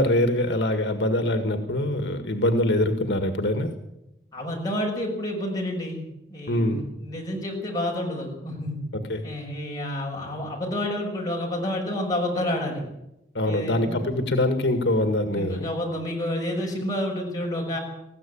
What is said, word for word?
రేర్‌గా అలాగా అబద్దాలాడినప్పుడు ఇబ్బందులు ఎదుర్కొన్నారా ఎప్పుడైనా? అబద్ధం ఆడితే ఎప్పుడు ఇబ్బందేనండి. ఈ హ్మ్. నిజం చెప్తే బాధుండదు. ఓకే. ఈ ఈ ఆహ్, అవ అబద్ధం ఆడామనుకోండి, ఒక అబద్ధం ఆడితే వంద అబద్దాలాడాలి. అవును. ఏ దాన్ని కప్పిపుచ్చడానికి ఇంకో వంద ని ఇంకొక అబద్ధం. మీకు ఏదో సినిమా ఉంటుంది చూడండి. ఒక